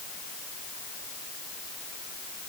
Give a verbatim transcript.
(no speech)